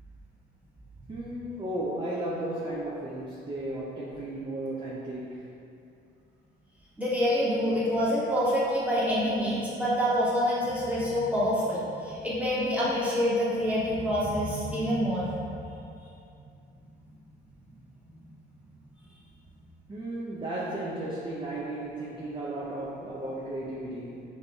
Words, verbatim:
Hmm. Oh, I love those kind of films. They often feel more authentic. They really do. It wasn't perfectly by any means, but the performances were so powerful. It made me appreciate the creative process even more. Hmm. That's interesting. I've been thinking a lot of about creativity.